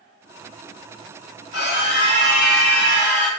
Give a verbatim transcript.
(no speech)